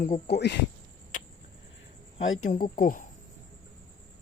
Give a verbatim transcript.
Kuko, ih. Ay, yung kuko.